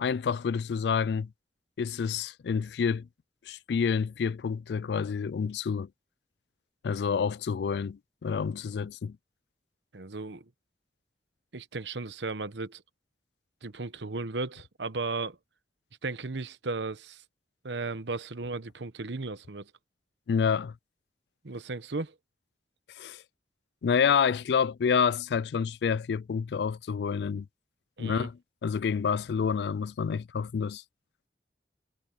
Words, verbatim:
einfach würdest du sagen, ist es in vier Spielen vier Punkte quasi umzu, also aufzuholen oder umzusetzen? Also, ich denke schon, dass Real Madrid die Punkte holen wird, aber ich denke nicht, dass ähm, Barcelona die Punkte liegen lassen wird. Ja, Was denkst du? naja, ich glaube, ja, es ist halt schon schwer, vier Punkte aufzuholen, in, Mhm. ne? Also gegen Barcelona muss man echt hoffen, dass